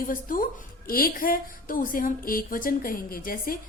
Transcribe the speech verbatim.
वस्तु एक है तो उसे हम एक वचन कहेंगे। जैसे